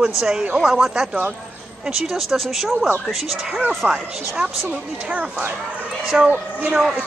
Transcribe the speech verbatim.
and say, oh, I want that dog. And she just doesn't show well because she's terrified. She's absolutely terrified. So, you know, if